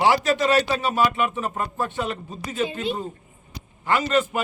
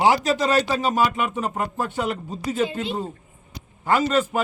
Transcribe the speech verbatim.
బాధ్యత రహితంగా మాట్లాడుతున్న ప్రతిపక్షాలకు బుద్ధి చెప్పిండ్రు కాంగ్రెస్